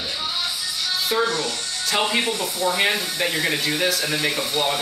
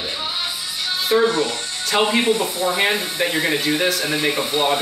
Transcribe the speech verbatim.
Third rule, tell people beforehand that you're gonna do this and then make a vlog